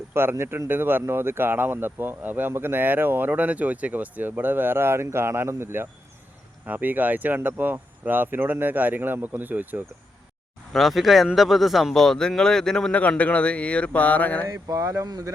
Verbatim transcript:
പറഞ്ഞിട്ടുണ്ടെന്ന് പറഞ്ഞു, അത് കാണാൻ വന്നപ്പോൾ. അപ്പോൾ നമുക്ക് നേരെ ഓനോട് തന്നെ ചോദിച്ചേക്കാം ഫസ്റ്റ്. ഇവിടെ വേറെ ആരും കാണാനൊന്നുമില്ല. അപ്പോൾ ഈ കാഴ്ച കണ്ടപ്പോൾ റാഫിനോട് തന്നെ കാര്യങ്ങൾ നമുക്കൊന്ന് ചോദിച്ചു നോക്കാം. റാഫിക്ക, എന്താ ഇപ്പോൾ ഇത് സംഭവം? ഇത് നിങ്ങൾ ഇതിന് മുന്നേ കണ്ടുക്കണത് ഈ ഒരു പാറ? അങ്ങനെ ഈ പാലം